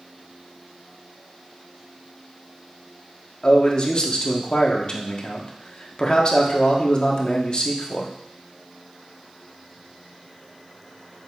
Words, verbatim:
Oh, it is useless to inquire, returned the Count. Perhaps, after all, he was not the man you seek for.